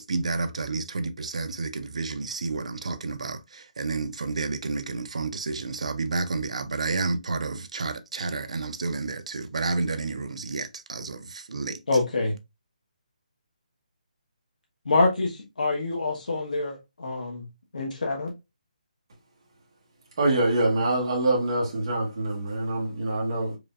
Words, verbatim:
speed that up to at least twenty percent so they can visually see what I'm talking about. And then from there, they can make an informed decision. So I'll be back on the app, but I am part of Chat- Chatter and I'm still in there too. But I haven't done any rooms yet as of late. Okay. Marcus, are you also on there um, in Chatter? Oh yeah, yeah, man. I, I love Nelson Jonathan, them, man. I'm, you know, I know